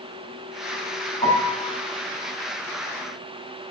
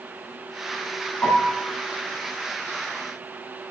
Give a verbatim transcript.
(no speech)